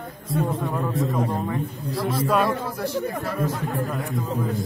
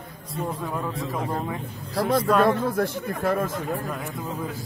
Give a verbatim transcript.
Сложный ворот заколдованный. Шестак. Защитник хороший. Да, это было